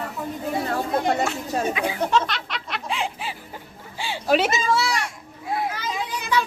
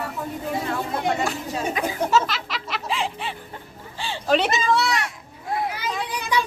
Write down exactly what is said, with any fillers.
Ulitin mo nga!